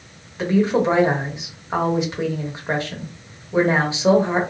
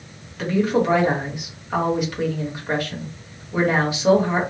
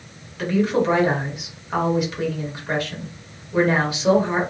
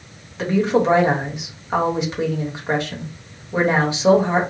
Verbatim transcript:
The beautiful bright eyes, always pleading in expression, were now so heart